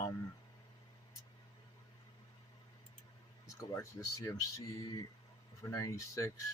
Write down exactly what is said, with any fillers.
Um, let's go back to the C M C for ninety-six.